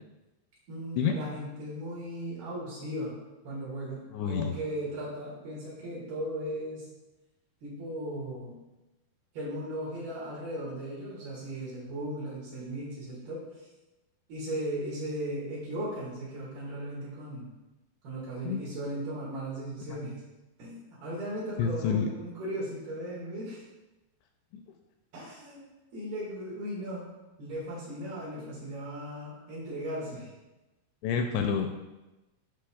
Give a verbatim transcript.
Mm, La Dime. gente es muy abusiva cuando juega, como Uy, que trata, piensa que todo es tipo, que el mundo gira alrededor de ellos, o sea, si es el jungla, si es el mid, si es el top, y se, y se equivocan, se equivocan realmente con, con lo que hacen y suelen tomar malas decisiones. A mí también me que tocó un, soy... un curiosito de mid y le, uy, no, le fascinaba, le fascinaba entregarse. Épalo.